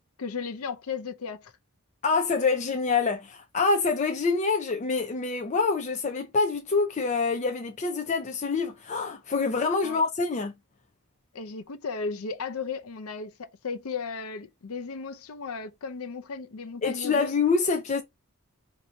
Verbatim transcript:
que je l'ai vu en pièce de théâtre. Ah, ça doit être génial. Ah, ça doit être génial. Je- Mais, mais waouh, je savais pas du tout qu'il y avait des pièces de théâtre de ce livre. Oh, faut que- vraiment que je me Ouais. renseigne. Et j'écoute, euh, j'ai adoré. On a, ça, ça a été euh, des émotions euh, comme des montagnes, des Et tu montagnes l'as vu russes. où cette pièce?